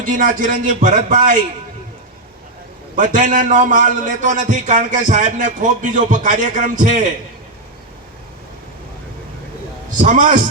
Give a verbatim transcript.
ચિરંજીવ ભરતભાઈ બધાના નામ હાલ લેતો નથી કારણ કે સાહેબને ખૂબ બીજો કાર્યક્રમ છે. સમસ્ત